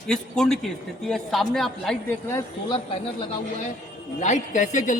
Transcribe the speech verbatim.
इस कुंड की स्थिति है। सामने आप लाइट देख रहे हैं, सोलर पैनल लगा हुआ है। लाइट कैसे जल